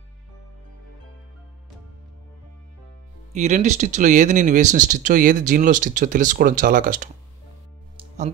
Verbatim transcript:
ఈ రెండు స్టిచ్లో ఏది నేను వేసిన స్టిచ్చో ఏది జీన్లో స్టిచ్చో తెలుసుకోవడం చాలా కష్టం.